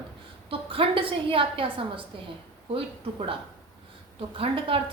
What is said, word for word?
तो खंड से ही आप क्या समझते हैं? कोई टुकड़ा। तो खंड का अर्थ